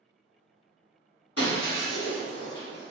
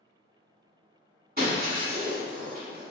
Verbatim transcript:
(no speech)